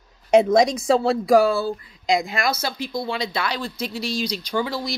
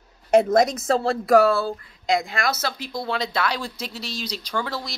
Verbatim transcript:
and letting someone go, and how some people want to die with dignity using terminally